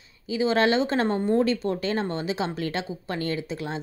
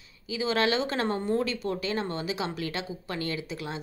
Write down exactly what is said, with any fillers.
இது ஓரளவுக்கு நம்ம மூடி போட்டே நம்ம வந்து கம்ப்ளீட்டாக குக் பண்ணி எடுத்துக்கலாம்.